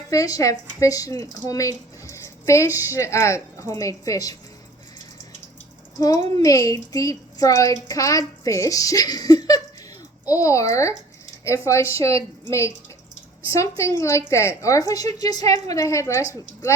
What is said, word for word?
fish, have fish, homemade fish, uh, homemade fish, homemade deep fried codfish, or if I should make something like that, or if I should just have what I had last last